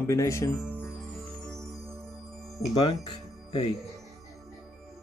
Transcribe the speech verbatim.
combination وبنك A.